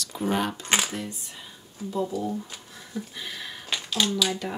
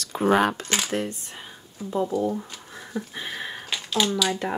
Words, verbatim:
grab this bubble on my desk.